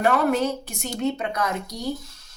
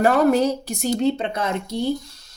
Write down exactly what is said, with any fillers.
मानव में किसी भी प्रकार की